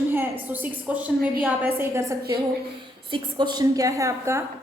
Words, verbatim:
है, so six question में भी आप ऐसे ही कर सकते हो। सिक्स क्वेश्चन क्या है आपका,